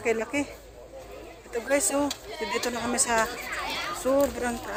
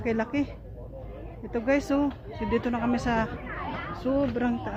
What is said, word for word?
Okay, laki. Ito guys, oh. Dito na kami sa sobrang taas.